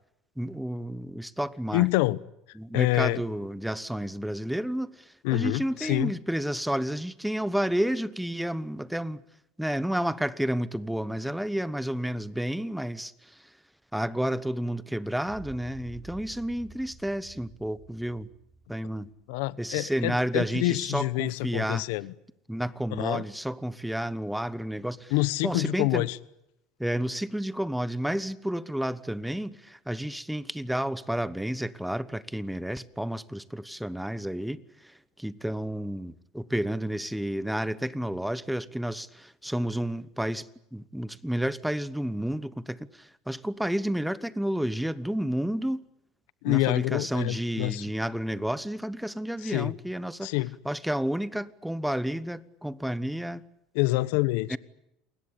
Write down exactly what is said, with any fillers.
o stock market, Então, o é, mercado de ações brasileiro, a gente uhum, não tem sim, empresas sólidas, a gente tem o varejo que ia até, né, não é uma carteira muito boa, mas ela ia mais ou menos bem, mas agora todo mundo quebrado, né? Então isso me entristece um pouco, viu, Taiman? ah, Esse é, é, cenário é da gente triste só de ver isso confiar acontecendo. na Aham. commodity, só confiar no agronegócio. No Bom, ciclo se de bem commodity. é, no ciclo de commodities, mas por outro lado também, a gente tem que dar os parabéns, é claro, para quem merece, palmas para os profissionais aí que estão operando nesse, na área tecnológica. Eu acho que nós somos um país, um dos melhores países do mundo com tec... Acho que o país de melhor tecnologia do mundo na Em agro, fabricação é, de, nas, de agronegócios e fabricação de avião, sim, que é a nossa, sim, acho que é a única combalida companhia exatamente.